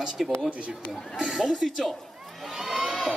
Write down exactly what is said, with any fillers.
맛있게 먹어주실 분. 먹을 수 있죠?